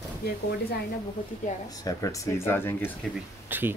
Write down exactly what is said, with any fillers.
ये code design है बहुत ही प्यारा। सेपरेट स्लीव्स आ जाएंगे इसके भी। ठीक।